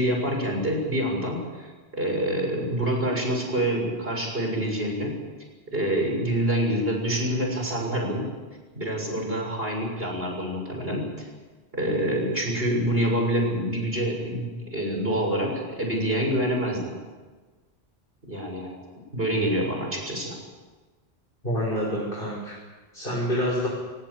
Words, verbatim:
yaparken de bir yandan e, buna karşı nasıl koya, karşı koyabileceğimi e, gizliden gizliden düşündüm ve tasarlardım. Biraz orada hainlik planlardım muhtemelen. E, çünkü bunu yapabilen bir güce e, doğal olarak ebediyen güvenemezdim. Yani böyle geliyor bana açıkçası. Anladım kanka. Sen biraz da